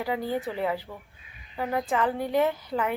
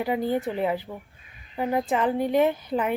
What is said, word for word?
এটা নিয়ে চলে আসবো, কেননা চাল নিলে লাইন